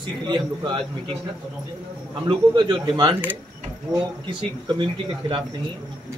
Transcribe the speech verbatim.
इसी के लिए हम लोग का आज मीटिंग था। हम लोगों का जो डिमांड है वो किसी कम्युनिटी के खिलाफ नहीं है।